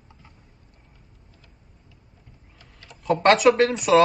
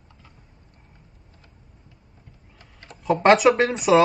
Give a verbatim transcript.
خب بچه ها بریم سراغ